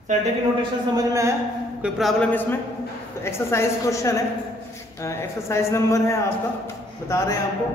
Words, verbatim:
Scientific notation समझ में आया? कोई प्रॉब्लम इसमें? तो एक्सरसाइज क्वेश्चन है, एक्सरसाइज नंबर है आपका, बता रहे हैं आपको